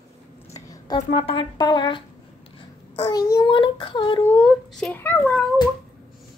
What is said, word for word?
That's my dog Bella. Oh, you wanna cuddle? Say hello.